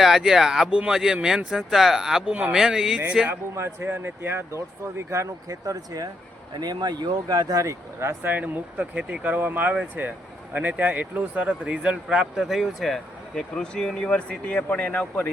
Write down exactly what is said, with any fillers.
આજે આબુમાં જે મેન સંસ્થા આબુમાં મેન ઈ છે આબુમાં છે અને ત્યાં દોઢસો વીઘાનું ખેતર છે અને એમાં યોગ આધારિત રાસાયણ મુક્ત ખેતી કરવામાં આવે છે અને ત્યાં એટલું સરસ રિઝલ્ટ પ્રાપ્ત થયું છે કે કૃષિ યુનિવર્સિટીએ પણ એના ઉપર